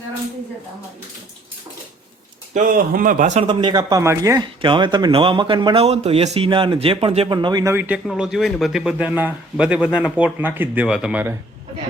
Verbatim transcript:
તો અમે ભાષણ તમને એક આપવા માંગીએ કે હવે તમે નવા મકાન બનાવો ને તો એસીના અને જે પણ જે પણ નવી નવી ટેકનોલોજી હોય ને બધે બધાના બધે બધાના પોર્ટ નાખી જ દેવા તમારે.